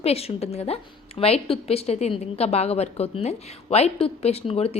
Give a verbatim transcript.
Paste ఉంటుంది కదా, white tooth paste అయితే ఇంకా బాగా వర్క్ అవుతుంది. వైట్ టూత్ పేస్ట్ని కూడా